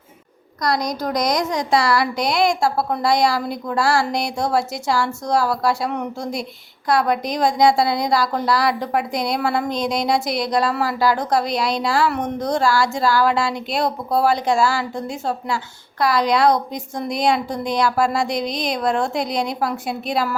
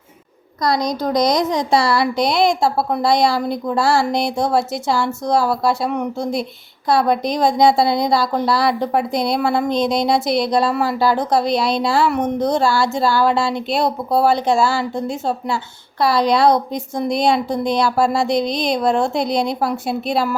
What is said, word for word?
కానీ two days అంటే తప్పకుండా యామిని కూడా అన్నయ్యతో వచ్చే ఛాన్సు అవకాశం ఉంటుంది. కాబట్టి వదిన తనని రాకుండా అడ్డుపడితేనే మనం ఏదైనా చేయగలం అంటాడు కవి. అయినా ముందు రాజ్ రావడానికే ఒప్పుకోవాలి కదా అంటుంది స్వప్న. కావ్య ఒప్పిస్తుంది అంటుంది. అపర్ణాదేవి ఎవరో తెలియని ఫంక్షన్కి రమ్మ